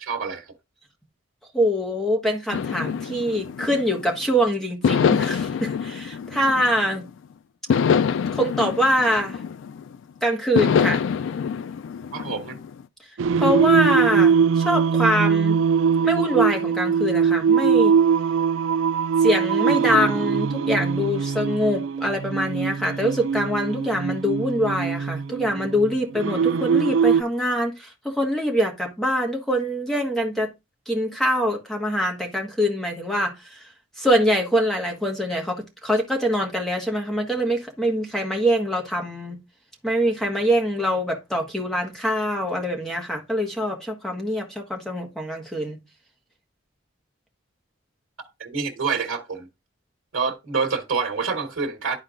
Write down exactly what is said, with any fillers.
ชอบอะไรครับ? โอ้โฮ เป็นคำถามที่ขึ้นอยู่กับช่วงจริง ๆ ถ้า คงตอบว่า กลางคืนค่ะ ครับผม เพราะว่าชอบความไม่วุ่นวายของกลางคืนอะค่ะ ไม่ เสียงไม่ดัง ทุกอย่างดูสงบ อะไรประมาณเนี้ยค่ะ แต่รู้สึกกลางวันทุกอย่างมันดูวุ่นวายอะค่ะ ทุกอย่างมันดูรีบไปหมด ทุกคนรีบไปทำงาน ทุกคนรีบอยากกลับบ้าน ทุกคนแย่งกันจะกินข้าว ทำอาหาร แต่กลางคืน หมายถึงว่า ส่วนใหญ่คนหลาย ๆ คน ส่วนใหญ่เขาก็ เขาก็จะนอนกันแล้ว ใช่ไหมคะ มันก็เลยไม่ ค ไม่มีใครมาแย่งเราทำ ไม่มีใครมาแย่งเราแบบต่อคิวร้านข้าว อะไรแบบเนี้ยค่ะ ก็เลยชอบ ชอบความเงียบ ชอบความสงบของกลางคืน อันนี้เห็นด้วยเลยครับผม แล้วโดยส่วนตัวเนี่ยผมก็ชอบกลางคืนเหมือนกัน